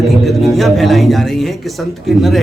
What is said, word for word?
हकीकत विधियाँ फैलाई जा रही हैं कि संत के न